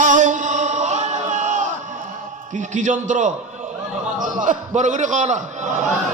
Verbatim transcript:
কি কি যন্ত্র বড় করে কও না